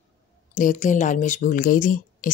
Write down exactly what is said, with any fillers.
देखते हैं लाल मिर्च भून गई थी।